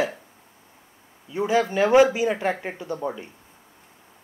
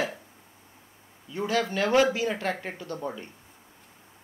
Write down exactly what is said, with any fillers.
you would have never been attracted to the body.